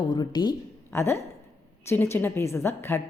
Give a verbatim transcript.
உருட்டி அதை சின்ன சின்ன பீசஸாக கட்